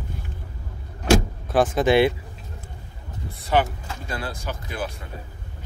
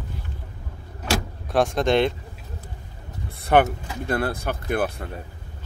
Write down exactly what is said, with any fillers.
Kraska dəyib. Sağ, bir dənə sağ kıyılasına dəyib.